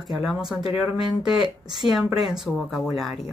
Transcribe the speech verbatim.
que hablamos anteriormente siempre en su vocabulario.